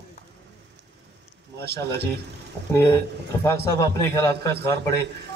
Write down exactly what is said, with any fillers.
माशाल्लाह जी। अपने रफाक साहब अपने ख्यालात का इज़हार बड़े